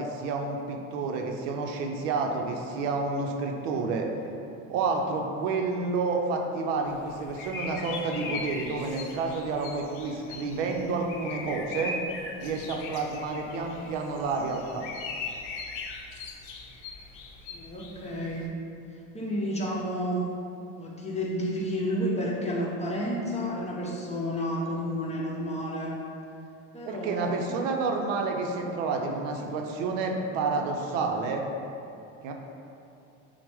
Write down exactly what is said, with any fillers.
che sia un pittore, che sia uno scienziato, che sia uno scrittore o altro, quello fa attivare in queste persone una sorta di potere dove nel caso di Alan Wake lui, scrivendo alcune cose, riesce a plasmare piano piano la realtà. Ok, quindi diciamo ti identifichi in lui perché all'apparenza è una persona comune, normale. Perché una persona normale che si è trovata in una situazione paradossale,